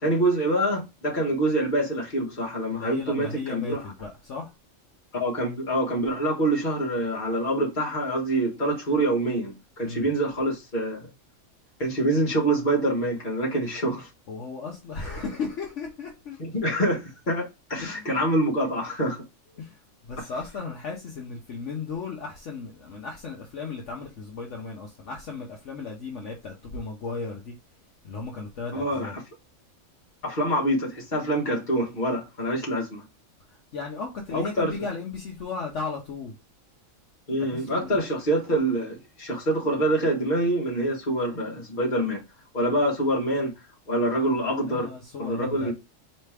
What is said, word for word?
تاني جزء بقى ده كان الجزء البائس الاخير بصراحه، لما ما هي حبيبته لما ماتت هي كان ماتت بيروح. بقى صح. اه كان اه كان بيروح لها كل شهر على القبر بتاعها، قصدي ثلاث شهور يوميا، ما كانش مم. بينزل خالص. ما كانش بينزل شغل سبايدر مان، كان راكن الشغل. وهو اصلا كان عامل مقاطعه. بس اصلا انا حاسس ان الفيلمين دول احسن من, من احسن الافلام اللي اتعملت لسبايدر مان، اصلا احسن من الافلام القديمه اللي هي بتاعت توبي ماجواير دي، اللي هم كانوا ثلاث اه اجزاء. أف- افلام عبيطه تحسها افلام كرتون ولا ملهاش لازمه. يعني اه كانت اللي هي كان اكتر بيجي على ام بي سي اتنين ده على طول. مم. بس اكتر الشخصيات ال- الشخصيات الخرافيه اللي دخلت دماغي من هي سوبر سبايدر مان، ولا بقى سوبر مان، ولا الرجل الاخضر، ولا ولا سوبر مان ده الرجل